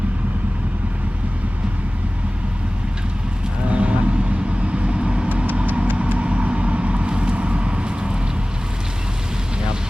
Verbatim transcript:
นี่ครับ